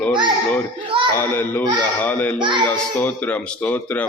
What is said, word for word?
glory, glory. Hallelujah, hallelujah. Stotram, stotram.